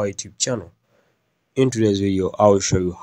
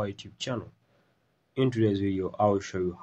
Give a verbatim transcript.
YouTube channel. In today's video, I will show you